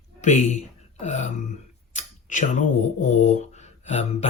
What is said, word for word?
B um, channel or, or um,